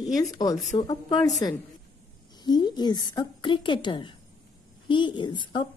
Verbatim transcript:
He is also a person. He is a cricketer. He is a